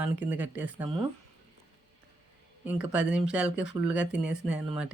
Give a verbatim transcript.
దాని కింద కట్టేస్తాము. ఇంకా పది నిమిషాలకే ఫుల్గా తినేసినాయి అన్నమాట.